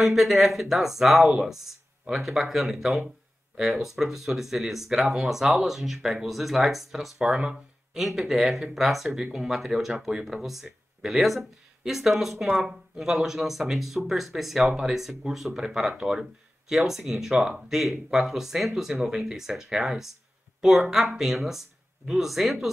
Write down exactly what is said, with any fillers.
Em P D F das aulas. Olha que bacana. Então, é, os professores eles gravam as aulas, a gente pega os slides, transforma em P D F para servir como material de apoio para você. Beleza? Estamos com uma, um valor de lançamento super especial para esse curso preparatório, que é o seguinte, ó, de quatrocentos e noventa e sete reais por apenas duzentos